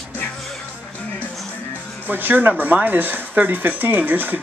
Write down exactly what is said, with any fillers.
What's your number? Mine is thirty fifteen. Yours could